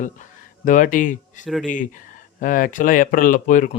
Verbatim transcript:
இந்த வாட்டி ஷிரடி ஆக்சுவலாக ஏப்ரலில் போயிருக்கணும்.